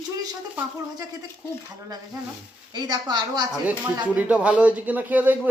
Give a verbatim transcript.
খিচুড়ির সাথে পাঁপড় ভাজা খেতে খুব ভালো লাগে জানো। এই দেখো আরো আছে, তোমার খিচুড়িটা ভালো হয়েছে কিনা খেয়ে দেখবে।